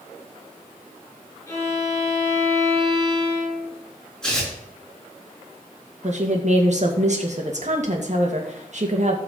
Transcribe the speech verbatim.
Well, she had made herself mistress of its contents, however, she could have